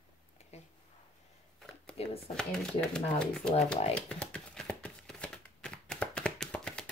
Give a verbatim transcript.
Okay. Give us some energy of Molly's love life.